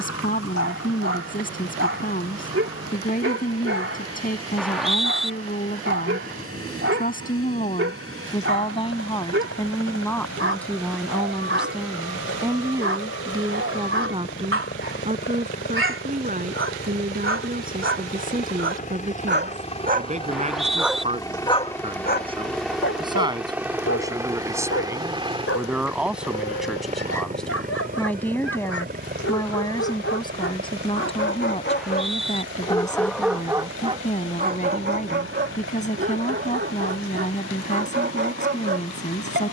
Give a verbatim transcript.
This problem of human existence becomes, the greater the need to take as our own clear rule of life, trust in the Lord with all thine heart, and lean not unto thine own understanding. And you, dear clever doctor, are proved perfectly right in your diagnosis of the sentiment of the case. I beg your Majesty's pardon, besides, there's surely with the Spain, where there are also many churches and monasteries. My dear Derek, my wires and postcards have not told you much beyond the fact of myself arrival, the pen of a ready writer, because I cannot help knowing that I have been passing through experiences such